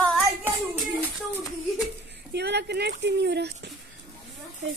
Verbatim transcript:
Ay, ay, ये वाला connect नहीं हो रहा।